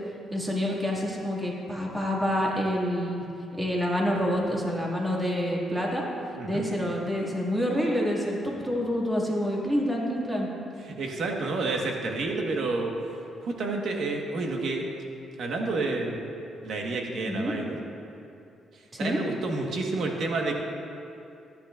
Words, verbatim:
el sonido que hace es como que pa, pa, pa, el, eh, la mano robot, o sea, la mano de plata, debe ser, debe ser muy horrible, debe ser tu, tu, tu, tu, así como clink, clan, clink, clan. Exacto, ¿no? Debe ser terrible, pero justamente, eh, oye, lo que, hablando de la herida que tiene la Violet, ¿sabes? Me gustó muchísimo el tema de